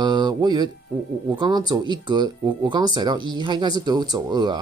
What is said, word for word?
呃，我以为我我我刚刚走一格，我我刚刚甩到一，它应该是给我走二啊。